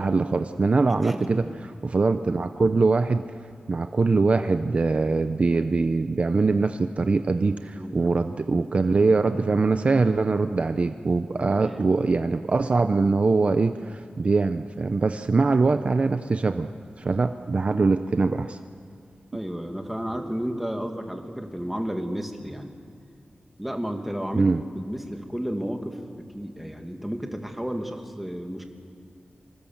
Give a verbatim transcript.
حل خالص. لان انا لو عملت كده وفضلت مع كل واحد مع كل واحد آه، بي بي بيعملني بنفس الطريقة دي، ورد وكان ليا رد فعل، ما انا سهل ان انا ارد عليه وبقى و- يعني باصعب من ان هو ايه بيعمل، فاهم؟ بس مع الوقت عليا نفسي شبهه، فلا ده حله الاجتناب احسن. ايوه انا فعلا عارف ان انت قصدك على فكره المعامله بالمثل يعني. لا، ما انت لو عملت امم بالمثل في كل المواقف اكيد يعني انت ممكن تتحول لشخص مش